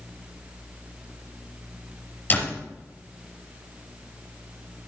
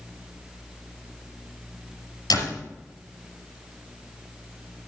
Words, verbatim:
(no speech)